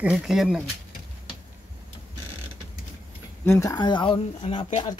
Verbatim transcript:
kiên này nên cả áo anh áo pet